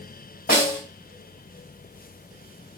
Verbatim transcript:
(no speech)